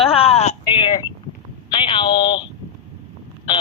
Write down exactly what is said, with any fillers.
ว่าเออให้เอา